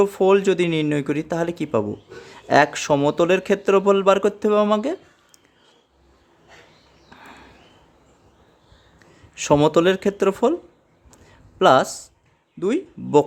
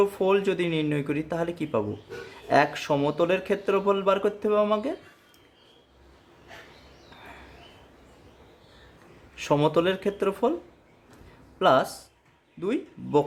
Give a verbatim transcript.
ক্ষেত্রফল যদি নির্ণয় করি তাহলে কি পাবো, এক সমতলের ক্ষেত্রফল বার করতে হবে আমাকে। সমতলের ক্ষেত্রফল প্লাস দুই